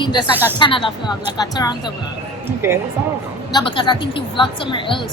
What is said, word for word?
Just like a Canada vlog, like a Toronto vlog. Okay, that's awesome. No, because I think you vlog somewhere else.